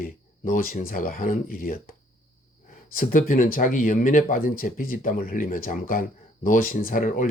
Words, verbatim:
노 신사가 하는 일이었다. 스토피는 자기 연민에 빠진 제피지 땀을 흘리며 잠깐 노 신사를 올려